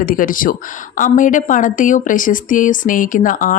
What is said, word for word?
പ്രതികരിച്ചു. അമ്മയുടെ പണത്തെയോ പ്രശസ്തിയെയോ സ്നേഹിക്കുന്ന ആൾ